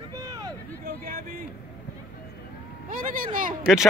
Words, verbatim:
You go, Gabby. Put it in there. Good try.